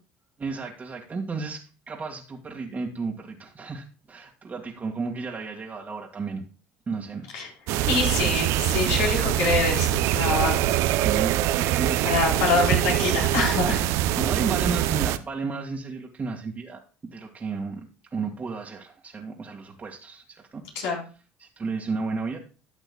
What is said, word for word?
Exacto, exacto. Entonces, capaz tu perrito, eh, tu perrito, tu gatico, como que ya le había llegado la hora también. No sé. Y sí, sí, yo elijo creer eso, para, para dormir tranquila. No, y vale más, mira, vale más en serio lo que uno hace en vida de lo que um, uno pudo hacer, ¿cierto? O sea, los supuestos, ¿cierto? Claro. Si tú le dices una buena vida,